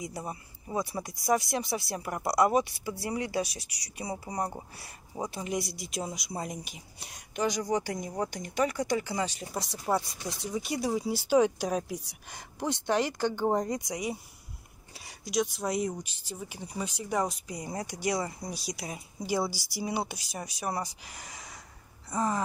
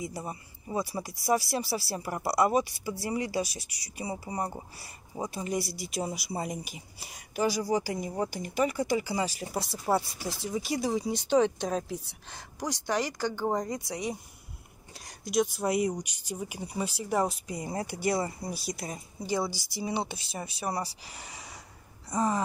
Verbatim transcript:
видного. Вот, смотрите, совсем-совсем пропал. А вот из-под земли, даже сейчас чуть-чуть ему помогу. Вот он лезет, детеныш маленький. Тоже вот они, вот они. Только-только начали просыпаться. То есть выкидывать не стоит торопиться. Пусть стоит, как говорится, и ждет своей участи. Выкинуть мы всегда успеем. Это дело не хитрое. Дело десяти минут, и все. Все у нас...